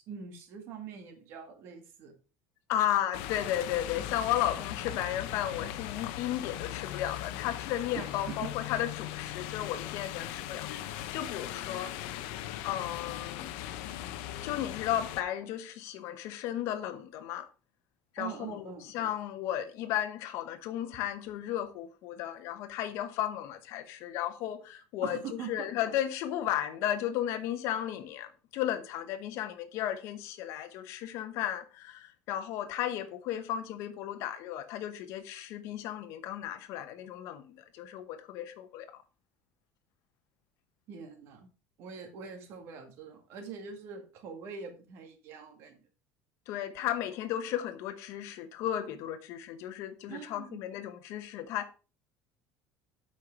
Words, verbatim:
饮食方面也比较类似啊。对对对对，像我老公吃白人饭，我是一丁点都吃不了的。他吃的面包，包括他的主食，就是我一点点吃不了。就比如说，嗯、呃，就你知道白人就是喜欢吃生的、冷的嘛。然后像我一般炒的中餐就是热乎乎的，然后他一定要放冷了才吃。然后我就是呃对吃不完的就冻在冰箱里面，就冷藏在冰箱里面，第二天起来就吃剩饭。然后他也不会放进微波炉打热，他就直接吃冰箱里面刚拿出来的那种冷的，就是我特别受不了。天哪，我也我也受不了这种，而且就是口味也不太一样，我感觉。对，他每天都吃很多芝士，特别多的芝士，就是就是超市里面那种芝士，他